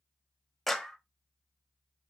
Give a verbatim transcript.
(no speech)